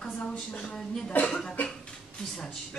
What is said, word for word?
okazało się, że nie da się tak pisać.